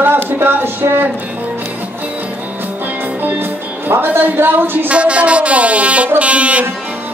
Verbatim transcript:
Klasika ještě. Máme tady dráhu číslo jedna volnou, poprosím.